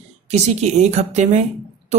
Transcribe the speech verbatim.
किसी की एक हफ्ते में, तो